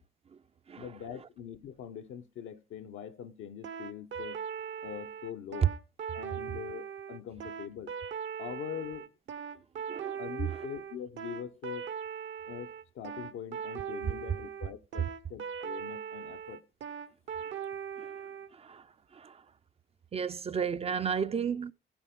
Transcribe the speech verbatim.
But that initial foundation still explain why some changes feels uh, uh, so low and uh, uncomfortable. Our early stage years gave us a, a starting point, and changing that requires consistent awareness and effort. Yes, right. And I think